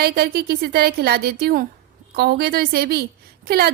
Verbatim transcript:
करके किसी तरह खिला देती हूँ। कहोगे तो इसे भी खिला